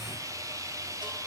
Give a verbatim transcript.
(no speech)